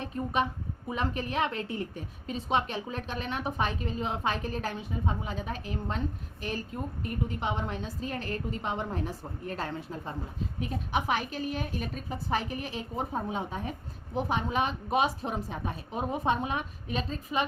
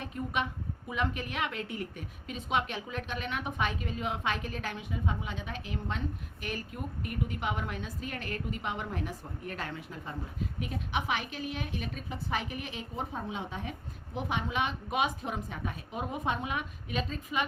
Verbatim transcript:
Q का coulomb के लिए आप एटी लिखते हैं, फिर इसको आप कैलकुलेट कर लेना। तो फाइव की वैल्यू फाइव के लिए डायमेंशनल फार्मूला आ जाता है M one L cube T to the power minus three and A to the power minus one, ये डायमेंशनल फार्मूला, ठीक है। अब फाइव के लिए इलेक्ट्रिक फ्लक्स फाइव के लिए एक और फार्मूला होता है, वो फार्मूला गॉस थ्योरम से आता है, और वो फार्मूला इलेक्ट्रिक फ्लक्स